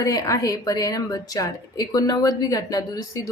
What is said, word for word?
आहे पर्याय नंबर चार. एकोणनव्वदवी घटना दुरुस्ती